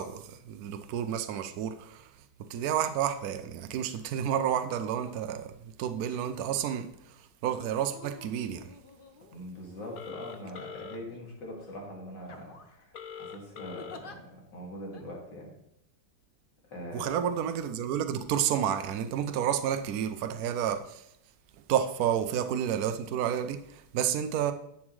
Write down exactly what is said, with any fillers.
دكتور مثلا مشهور، وبتبتديها واحده واحده يعني. اكيد مش تبتدي مره واحده اللي هو انت توب اللي هو انت اصلا راس مالك كبير يعني. بالظبط. اه ما- هي دي المشكله بصراحه اللي انا حاسسها موجوده دلوقتي يعني. وخليها آه، برضه ماجد زي ما بيقول لك دكتور سمعه يعني. انت ممكن تبقى راس مالك كبير وفاتح عياده تحفه وفيها كل الادوات اللي انت بتقول عليها دي، بس انت